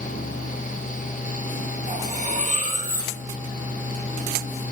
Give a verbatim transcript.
(no speech)